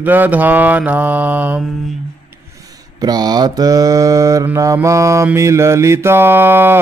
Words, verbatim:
दधानाम् प्रातर्नमामि Lalita